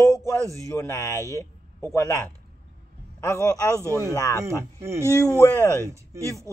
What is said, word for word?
okwaziyo naye okwalapha ako azolapha I world if